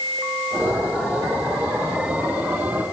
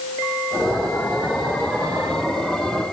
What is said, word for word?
(no speech)